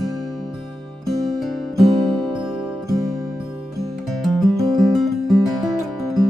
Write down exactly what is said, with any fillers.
(no speech)